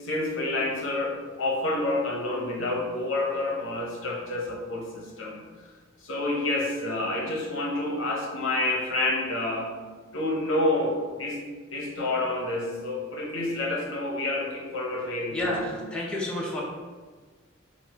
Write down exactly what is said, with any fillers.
Since freelancers often work alone without coworker or a structured support system. So yes, uh, I just want to ask my friend uh, to know his his thought on this. So could you please let us know? We are looking forward to hearing from you. Yeah, thank you so much for